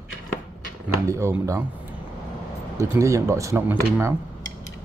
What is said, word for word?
làm đi ôm đó được cái dạng đội snow mình trên máu